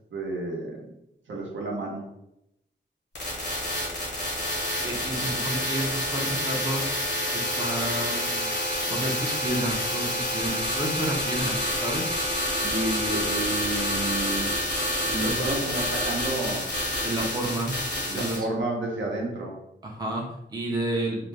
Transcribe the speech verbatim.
este, se les fue la mano. Y se supone que esta dos está con estas piedras, con estas piedras, todo esto era piedras, ¿sabes? Y, y los fueron como sacando en la forma, la forma desde adentro. Ajá, y de